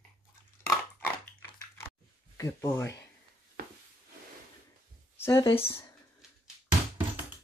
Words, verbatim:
Good boy. Service.